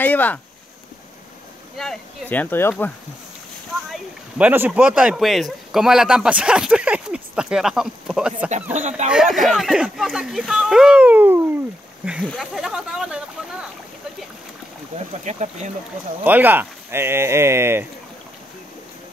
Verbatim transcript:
Ahí va. Siento yo, pues. Bueno, cipota, y pues, ¿cómo la están pasando en esta gran poza? Esta poza está buena. Esta poza aquí está buena. Ya se dejó esta buena y no puedo nada. Estoy bien. Entonces, ¿para qué está pidiendo poza ahora? Olga, eh, eh,